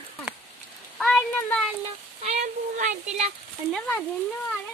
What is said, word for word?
और न मारना, अरे मुँह मार दिला, और न मारने वाला।